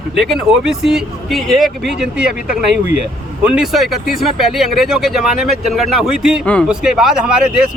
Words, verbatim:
लेकिन ओबीसी की एक भी गिनती अभी तक नहीं हुई है। उन्नीस सौ इकतीस में पहली अंग्रेजों के जमाने में जनगणना हुई थी, उसके बाद हमारे देश